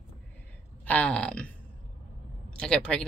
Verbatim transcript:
Um, I got pregnant